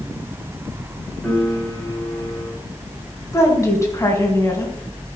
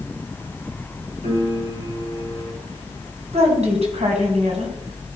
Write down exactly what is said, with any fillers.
Splendid, cried Henrietta.